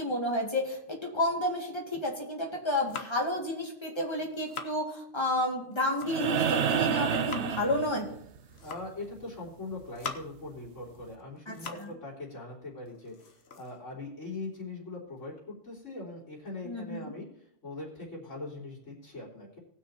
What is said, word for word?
মনে হয় যে একটু কম দামে সেটা ঠিক আছে, কিন্তু একটা ভালো জিনিস পেতে হলে কি একটু দাম দিয়ে ভালো নয়? এটা তো সম্পূর্ণ ক্লায়েন্টের উপর নির্ভর করে। আমি শুধুমাত্র তাকে জানাতে পারি যে আমি এই এই জিনিসগুলো প্রোভাইড করতেছি এবং এখানে এখানে আমি ওদের থেকে ভালো জিনিস দিচ্ছি আপনাকে।